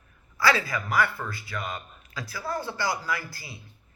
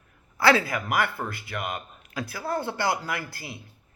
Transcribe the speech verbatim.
I didn't have my first job until I was about nineteen.